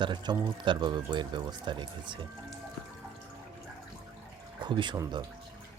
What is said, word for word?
তারা চমৎকারভাবে বইয়ের ব্যবস্থা রেখেছে, খুবই সুন্দর।